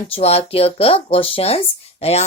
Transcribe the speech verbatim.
पंच वाक्य का क्वेश्चंस